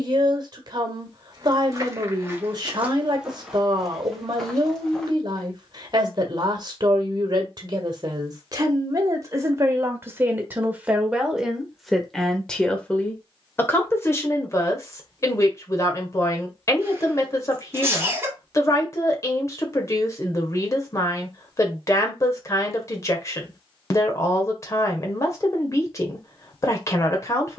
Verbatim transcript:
years to come, thy memory will shine like a star over my lonely life, as that last story we read together says. Ten minutes isn't very long to say an eternal farewell in, said Anne tearfully. A composition in verse, in which, without employing any of the methods of humor, the writer aims to produce in the reader's mind the dampest kind of dejection. There all the time, and must have been beating, but I cannot account for